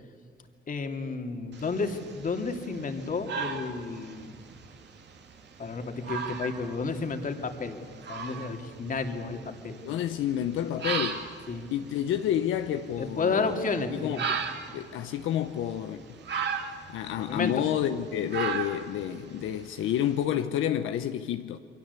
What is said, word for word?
Em, ¿dónde, s- dónde se inventó el, para no repetir qué, qué país, pero ¿dónde se inventó el papel? O sea, ¿dónde es originario el papel? ¿Dónde se inventó el papel? Sí. Y te- yo te diría que Te puedo dar por, opciones. así como, así como por, a, a- a Inventos. modo de, de- de- de- de seguir un poco la historia, me parece que Egipto.